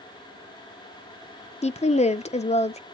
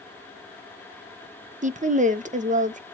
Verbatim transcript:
Deeply moved as well